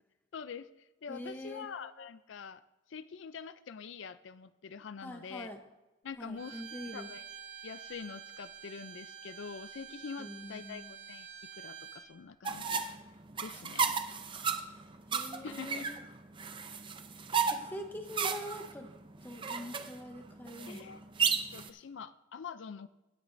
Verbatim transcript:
そうです。で、え私は、え、なんか、正規品じゃなくてもいいやって思ってる派なはいので、はい。なんかはい、もう少全然し多分いいです。安いのを使ってるんですけど、正規品えはだいたいごせんいくらとかそんな感じですね。ー、えー、正規品だとど、どのくらいで買えるんですか？私今、アマゾンの